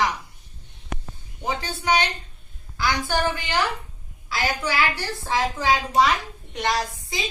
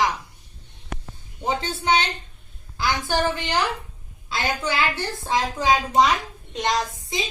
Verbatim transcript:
What is my answer over here? I have to add this. I have to add one plus six